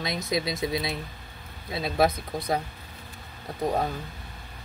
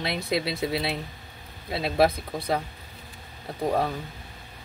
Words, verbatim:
nine seven seven nine. Kaya nagbasik ko sa ato ang